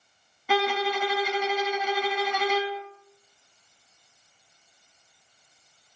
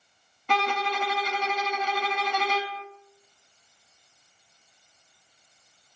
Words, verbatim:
(no speech)